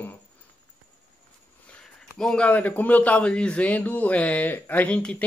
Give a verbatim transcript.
Bom, galera, como eu tava dizendo, é, a gente tem